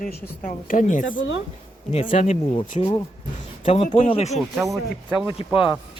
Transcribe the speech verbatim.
Що сталося? Та ні. Це було? Ні, це не було цього. Це воно поняли, що? Це воно, це воно типа